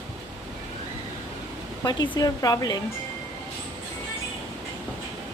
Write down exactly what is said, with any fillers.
What is your problem?